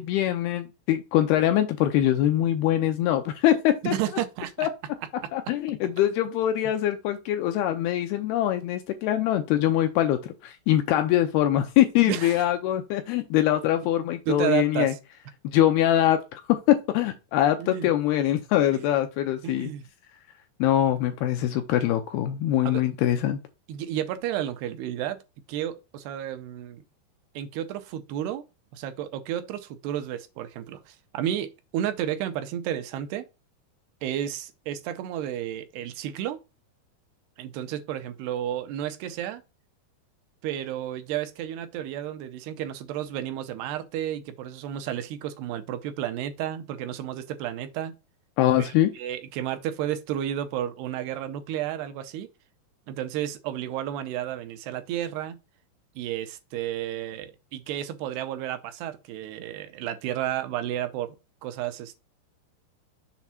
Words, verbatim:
bien, eh, sí, contrariamente, porque yo soy muy buen snob. Entonces yo podría hacer cualquier, o sea, me dicen, no, en este clan no, entonces yo me voy para el otro y cambio de forma y me hago de la otra forma y Tú te todo bien, y ahí adaptas. yo me adapto. Adáptate o mueren, la verdad, pero sí, no, me parece súper loco, muy, A muy ver, interesante. y, y aparte de la longevidad, ¿qué, o o sea, mm, ¿en qué otro futuro, o sea, co- o qué otros futuros ves, por ejemplo? A mí, una teoría que me parece interesante es esta como de el ciclo. Entonces, por ejemplo, no es que sea, pero ya ves que hay una teoría donde dicen que nosotros venimos de Marte y que por eso somos alérgicos como al propio planeta, porque no somos de este planeta. Ah, sí, eh, que Marte fue destruido por una guerra nuclear, algo así. Entonces obligó a la humanidad a venirse a la Tierra y este y que eso podría volver a pasar, que la Tierra valiera por cosas es-